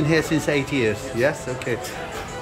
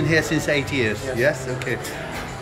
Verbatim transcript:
Here since eight years, yes? Okay.